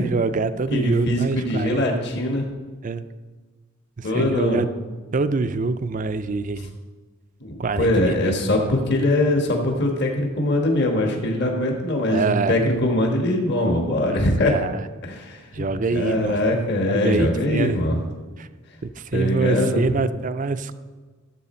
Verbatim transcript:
Jogar todo Aquele jogo, físico mas de vai. gelatina. É, Pô, você jogar não. todo jogo mais de Pô, quarenta é, é minutos. só porque ele é. Só porque o técnico manda mesmo. Acho que ele não aguenta, não. Mas o Ah, técnico manda, ele. Vamos, bora. ah, joga aí, irmão. Caraca, Joga é, aí, joga que aí, sem, irmão. Tá sem você ligado? nós estamos lascados.